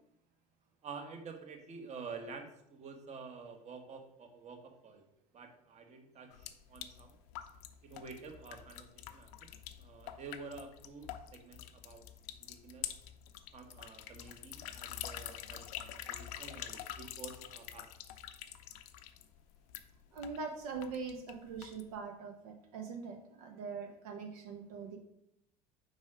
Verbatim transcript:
Uh, it definitely uh, lands towards a walk of walk of call, but I did touch on some innovative uh, conversation aspects. Uh, there were a few segments about indigenous com- uh, communities and the uh, uh, traditional knowledge, which was uh, fascinating. And that's always a crucial part of it, isn't it? Uh, Their connection to the